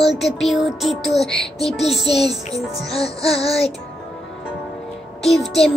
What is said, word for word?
all the beauty to the blessings inside. Give them